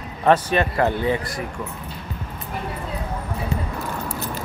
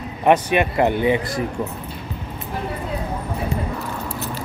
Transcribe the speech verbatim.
Asia Calexico.